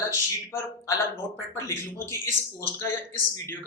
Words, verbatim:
अलग शीट पर अलग नोटपैड पर लिख लूंगा कि इस पोस्ट का या इस वीडियो का